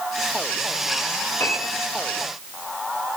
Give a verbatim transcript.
(no speech)